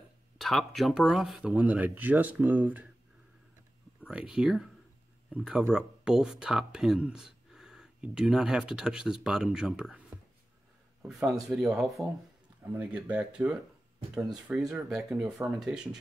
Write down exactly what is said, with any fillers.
top jumper off, the one that I just moved right here, and cover up both top pins. You do not have to touch this bottom jumper. Hope you found this video helpful. I'm going to get back to it. Turn this freezer back into a fermentation chamber.